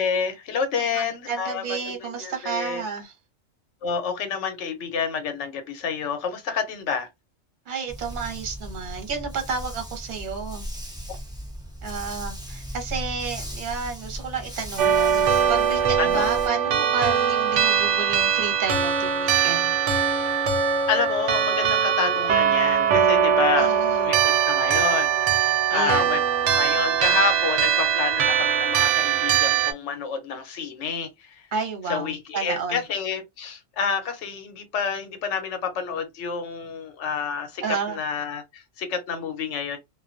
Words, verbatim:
Eh, hello din, Magandang ah, gabi, magandang kumusta ka? gabi. Oh, okey naman kaibigan, magandang gabi sa'yo. Kamusta ka din ba? Ay, ito maayos naman. 'Yan napatawag ako sa'yo. Ah, kasi 'yan gusto ko lang itanong, 'pag weekend ba, Ano? paano mo ba yung binubudol yung free time mo tuwing weekend? Alam mo magandang katanungan 'yan kasi 'di ba, Oo, Weekdays na ngayon. Ah, ayan. Web ngayon kahapon nagpaplano na kami ng mga kaibigan kong manood ng sine Ay, sa wow, sana weekend all. kasi, ah, kasi hindi pa hindi pa namin napapanood yung, ah, sikat Oo, na sikat na movie ngayon